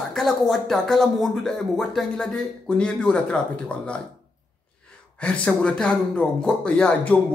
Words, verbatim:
akala ko watta akala mo wonduda e mo wattangila de ko ni bi wala trapete wallahi her saburata dum do goddo ya jombo